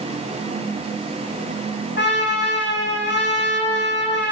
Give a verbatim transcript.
(no speech)